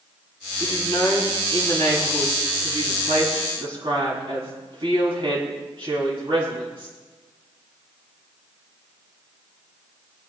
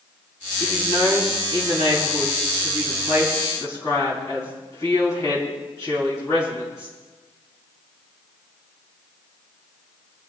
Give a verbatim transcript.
It is known in the neighborhood to be the place described as Field Head Shirley's residence.